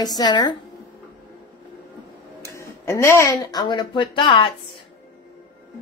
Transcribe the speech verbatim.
center. And then I'm going to put dots